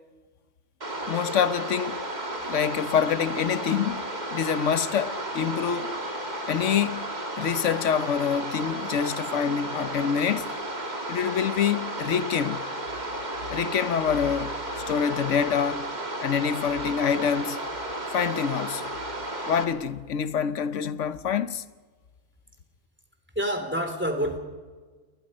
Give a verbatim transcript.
most of the thing like forgetting anything, it is a must improve any research of or uh, thing just five minutes or ten minutes. It will be reclaim reclaim our uh, storage the data and any forgetting items, find thing also. What do you think? Any fine conclusion for finds? Yeah, that's the good